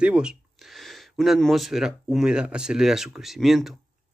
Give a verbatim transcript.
cultivos. Una atmósfera húmeda acelera su crecimiento.